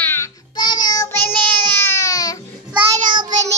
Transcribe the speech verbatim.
Banana. Banana.